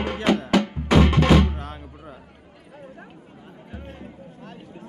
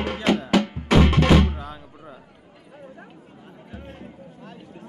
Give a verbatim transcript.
பிடிக்காத அங்கே போடுறா